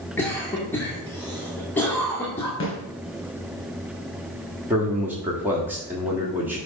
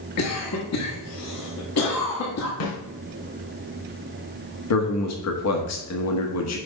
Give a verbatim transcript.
Irvin was perplexed and wondered what she